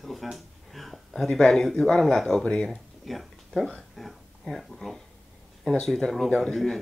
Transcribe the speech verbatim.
Heel fijn. Had u bijna uw, uw arm laten opereren? Ja. Toch? Ja, ja. Dat klopt. En als u het dan niet nodig heeft?